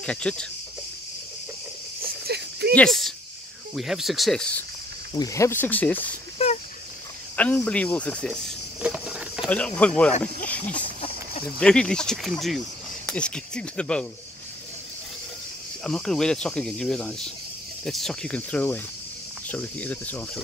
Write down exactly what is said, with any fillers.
catch it. Yes, we have success. We have success. Unbelievable success. I don't know what I mean. Jeez. The very least you can do is get into the bowl. I'm not going to wear that sock again, you realise. That sock you can throw away. So we can edit this afterwards.